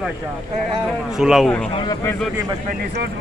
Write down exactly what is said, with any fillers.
Sulla uno. Non ho perso tempo a spendere i soldi.